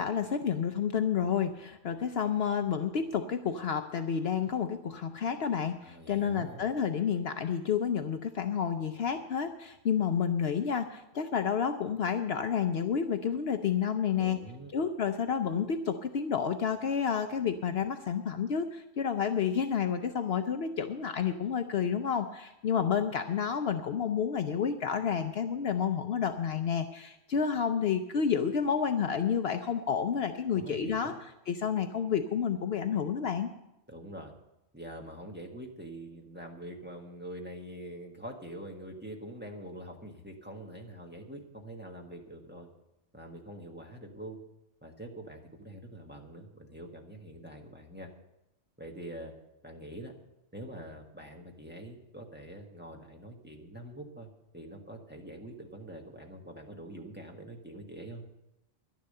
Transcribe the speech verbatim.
bảo là sếp nhận được thông tin rồi, rồi cái xong, ơ, vẫn tiếp tục cái cuộc họp tại vì đang có một cái cuộc họp khác đó bạn, À, cho nên là hiểu. tới thời điểm hiện tại thì chưa có nhận được cái phản hồi gì khác hết. Nhưng mà mình nghĩ nha, chắc là đâu đó cũng phải rõ ràng giải quyết về cái vấn đề tiền nong này nè, Ừm, trước rồi sau đó vẫn tiếp tục cái tiến độ cho cái, ơ, cái việc mà ra mắt sản phẩm chứ, chứ đâu phải vì cái này mà cái xong mọi thứ nó chững lại thì cũng hơi kỳ, đúng hông? Nhưng mà bên cạnh đó mình cũng mong muốn là giải quyết rõ ràng cái vấn đề mâu thuẫn ở đợt này nè, chứ hông thì cứ giữ cái mối quan hệ như vậy không ổn với lại cái người mình chị đó, hiểu. thì sau này công việc của mình cũng bị ảnh hưởng đó bạn. Đúng rồi, giờ mà hổng giải quyết thì làm việc mà người này khó chịu rồi người kia cũng đang buồn lọc vậy thì không thể nào giải quyết, không thể nào làm việc được rồi, làm việc không hiệu quả được luôn. Và sếp của bạn thì cũng đang rất là bận nữa, mình hiểu cảm giác hiện tại của bạn nha. Vậy thì, ờ, bạn nghĩ đó, nếu mà bạn và chị ấy có thể ngồi lại nói chuyện năm phút thôi thì nó có thể giải quyết được vấn đề của bạn hông? Và bạn có đủ dũng cảm để nói chuyện với chị ấy hông?